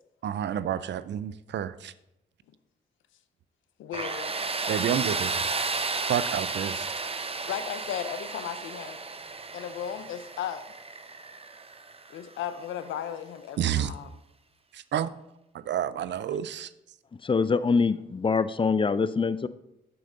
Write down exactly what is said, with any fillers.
Uh-huh, in a barbershop. Mm-hmm. Per. Where? Baby, I'm looking. Fuck out this. Like I said, every time I see him in a room, it's up. It's up. I'm gonna violate him every time. Oh my God, my nose. So is there only Barb song y'all listening to?